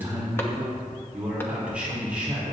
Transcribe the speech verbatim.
Kind of middle, you are about to change shadow.